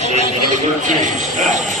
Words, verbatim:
గురించి